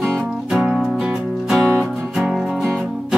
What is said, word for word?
(no speech)